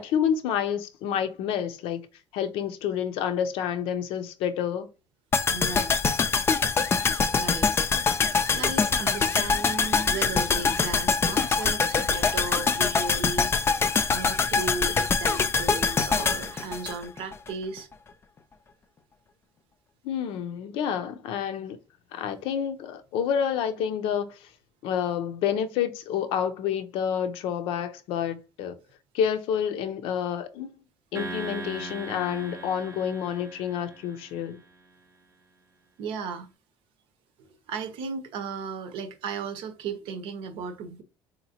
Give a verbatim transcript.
humans might might miss, like helping students understand themselves better. Right, right. Like understanding whether the exam concepts better visually uh, through examples or hands-on practice. Hmm, yeah, and I think uh, overall, I think the uh, benefits o- outweigh the drawbacks, but uh, careful im uh, implementation and ongoing monitoring are crucial. Yeah, I think uh, like I also keep thinking about